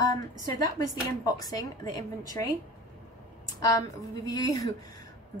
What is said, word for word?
Um, so that was the unboxing, the inventory. Um, review